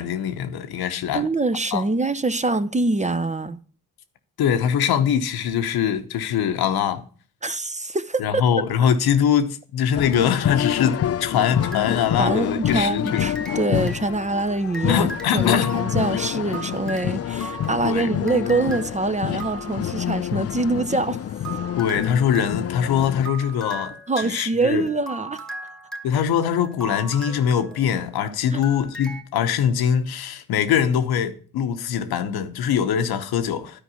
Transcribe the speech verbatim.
经里面的应该是安真的神应该是上帝呀。对，他说上帝其实就是就是安拉，然后然后基督就是那个他只是传传安拉的传一个使传者。对传达阿拉的语言，成为传教士，成为阿拉跟对人类沟通的桥梁，然后从此产生了基督教。对，他说人，他说他说这个好邪就是恶啊！对，他说他说《古兰经》一直没有变，而基督基而圣经每个人都会录自己的版本，就是有的人喜欢喝酒，